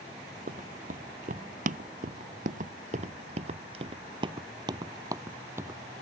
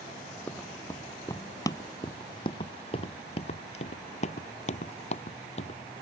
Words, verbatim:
(no speech)